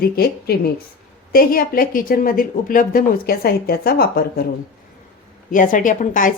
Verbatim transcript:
Cake premix, तेही आपल्या किचनमधील उपलब्ध मोजक्या साहित्याचा वापर करून. यासाठी आपण काय